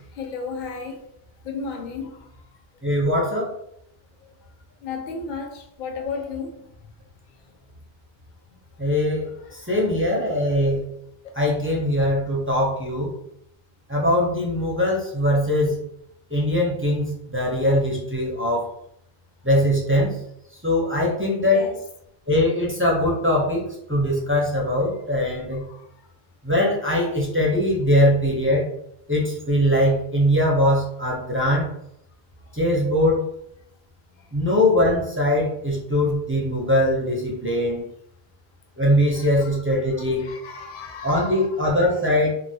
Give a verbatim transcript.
Hello, hi. Good morning. Hey, what's up? Nothing much. What about you? Hey, same here. Hey, I came here to talk you about the Mughals versus Indian kings, the real history of resistance. So I think that Yes. eh, it's a good topic to discuss about. And when I study their period, it feel like India was a grand chessboard. No one side stood the Mughal discipline ambitious strategy. On the other side,